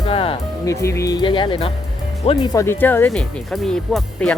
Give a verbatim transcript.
ก็มีทีวีเยอะแยะเลยเนาะโอ้ยมีเฟอร์นิเจอร์ด้วยนี่นี่เขามีพวกเตียง